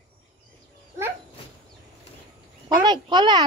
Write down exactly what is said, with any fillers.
Con này, con là